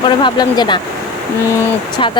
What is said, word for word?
পরে ভাবলাম যে না ছাতা